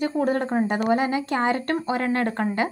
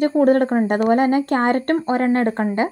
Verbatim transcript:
കൂടുതൽ എടുക്കുന്നുണ്ട്. അതുപോലെ തന്നെ ക്യാരറ്റും ഒരെണ്ണം എടുക്കുന്നുണ്ട്.